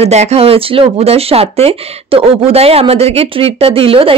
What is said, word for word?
দেখা হয়েছিল অপুদার সাথে, তো অপুদাই আমাদেরকে ট্রিটটা দিল। তাই